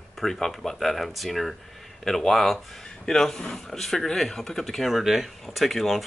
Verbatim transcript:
pretty pumped about that. I haven't seen her in a while. You know, I just figured, hey, I'll pick up the camera today. I'll take you along